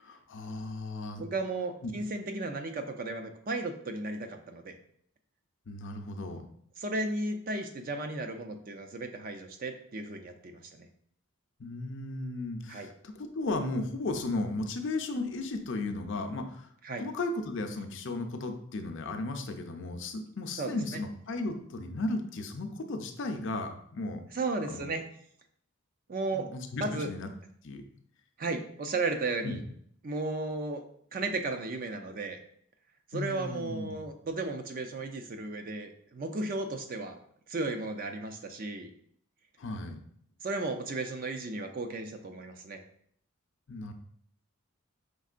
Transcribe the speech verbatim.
あ僕はもう、あ、金銭的な何かとかではなく、パイロットになりたかったので、なるほど。それに対して邪魔になるものっていうのは全て排除してっていう風にやっていましたね。うーん。はい。ってことは、もうほぼそのモチベーション維持というのが、まあ、はい。細かいことではその気象のことっていうのでありましたけども、すもうすでにそのそうですね。パイロットになるっていうそのこと自体が、もう、そうであの、すね。もう、モチベーション維持にまずなったっていう。はい、おっしゃられたように、うん。もう、かねてからの夢なので、うーそれはん。もう、とてもモチベーションを維持する上で、目標としては強いものでありましたし、はい。それもモチベーションの維持には貢献したと思いますね。な